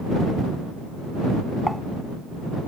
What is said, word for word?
(no speech)